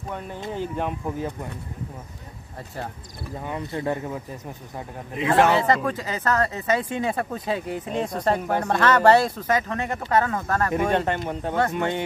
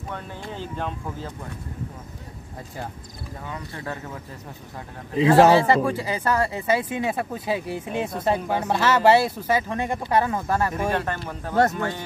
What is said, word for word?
Point नहीं है, exam phobia point है। अच्छा, एग्जाम से डर के बच्चे इसमें सुसाइड करते हैं। ऐसा कुछ ऐसा ऐसा ही सीन ऐसा कुछ है कि इसलिए सुसाइड पॉइंट। हाँ भाई, सुसाइड होने का तो कारण होता ना, कोई टाइम बनता है बस।